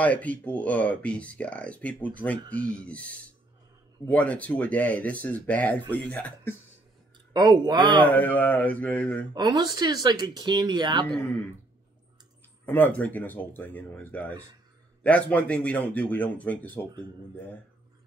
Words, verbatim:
Why people are obese, guys? People drink these one or two a day. This is bad for you guys. Oh, wow. Yeah, wow, it's crazy. Almost tastes like a candy apple. Mm. I'm not drinking this whole thing anyways, guys. That's one thing we don't do. We don't drink this whole thing one day.